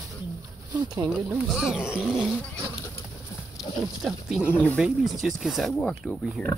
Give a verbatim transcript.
Okay, good. Don't stop feeding. Don't stop feeding your babies just because I walked over here.